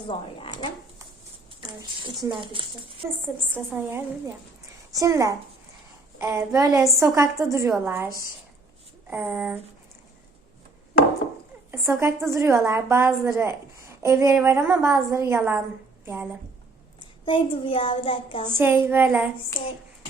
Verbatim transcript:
Zor yani. Evet, içinden düştü. Sıra sıra sen yer değil ya. Şimdi e, böyle sokakta duruyorlar. E, sokakta duruyorlar. Bazıları evleri var ama bazıları yalan yani. Neydi bu ya, bir dakika. Şey böyle. Şey.